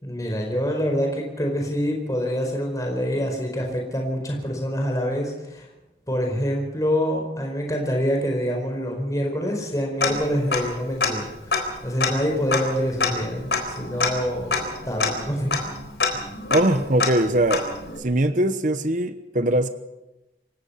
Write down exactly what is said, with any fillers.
Mira, yo la verdad que creo que sí podría ser una ley así que afecta a muchas personas a la vez. Por ejemplo, a mí me encantaría que, digamos, los miércoles sean miércoles de no mentir. Entonces nadie podría mentir esos días, si no, tabla. Oh, ok, o sea, si mientes, sí o sí tendrás